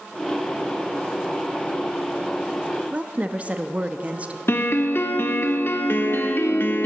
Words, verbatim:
Ralph never said a word against it.